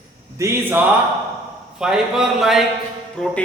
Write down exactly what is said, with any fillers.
These are fiber-like proteins.